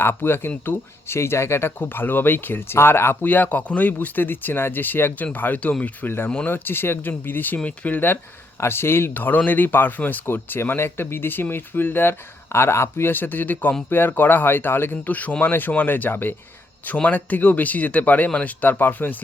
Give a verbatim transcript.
আপুয়া কিন্তু সেই জায়গাটা খুব ভালোভাবেই খেলছে। আর আপুয়া কখনোই বুঝতে দিচ্ছে না যে সে একজন ভারতীয় মিডফিল্ডার, মনে হচ্ছে সে একজন বিদেশি মিডফিল্ডার আর সেই ধরনেরই পারফরমেন্স করছে। মানে একটা বিদেশি মিডফিল্ডার আর আপুয়ার সাথে যদি কম্পেয়ার করা হয় তাহলে কিন্তু সমানে সমানে যাবে, সমানের থেকেও বেশি যেতে পারে মানে তার পারফরমেন্স